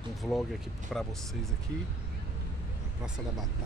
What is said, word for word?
um vlog aqui para vocês aqui, Praça da Batata.